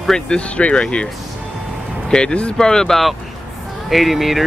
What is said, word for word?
sprint this straight right here. Okay, this is probably about eighty meters.